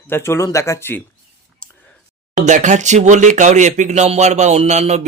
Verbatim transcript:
তা চলুন দেখাচ্ছি দেখাচ্ছি বলি কারোর এপিক নাম্বার বা অন্যান্য